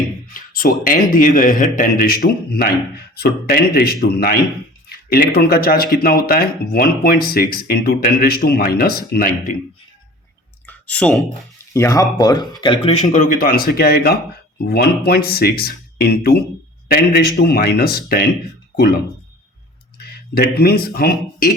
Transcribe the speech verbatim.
सो n दिए गए हैं ten raise to nine, so ten raise to nine electron का चार्ज कितना होता है one point six into ten raise to minus nineteen. सो यहां पर कैलकुलेशन करोगे तो आंसर क्या आएगा one point six into ten raise to minus ten coulomb. That means हम एक